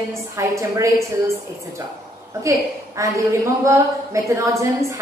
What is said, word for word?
high temperatures, et cetera. Okay, and you remember methanogens